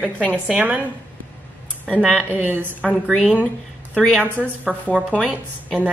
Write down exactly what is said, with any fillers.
big thing of salmon, and that is on green, three ounces for four points, and